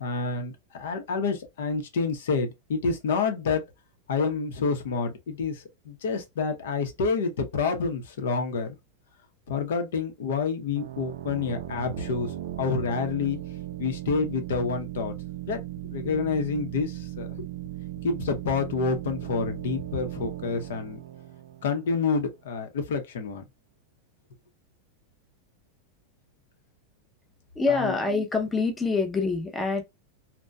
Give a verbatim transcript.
And Al- Albert Einstein said, "It is not that I am so smart, it is just that I stay with the problems longer." Forgetting why we open a app shows how rarely we stayed with the one thoughts. Yet recognizing this uh, keeps the path open for a deeper focus and continued uh, reflection one. Yeah, And I completely agree. At